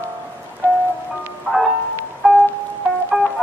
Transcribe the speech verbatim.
(no speech)